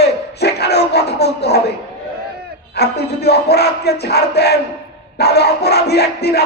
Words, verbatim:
সেখানেও কথা বলতে হবে। আপনি যদি অপরাধকে ছাড় দেন তাহলে অপরাধী একদিন